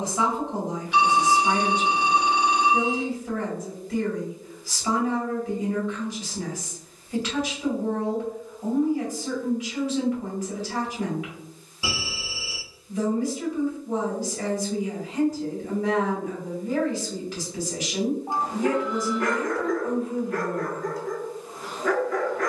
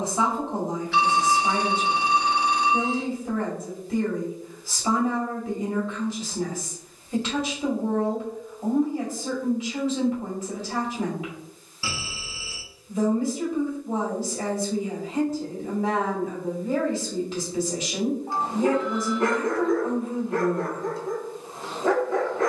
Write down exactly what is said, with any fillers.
Philosophical life is a spider web, filmy threads of theory spun out of the inner consciousness. It touched the world only at certain chosen points of attachment. Though Mister Booth was, as we have hinted, a man of a very sweet disposition, yet was a little overwhelmed.